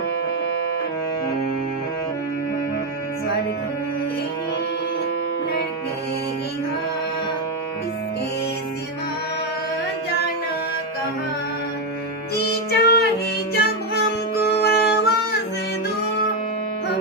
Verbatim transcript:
स्वर्ग नरक यहाँ इसके सिवा जाना कहाँ। जी चाहे जब हमको आवाज दो